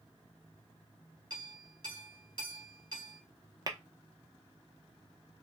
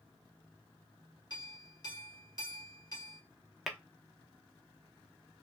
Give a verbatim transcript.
(no speech)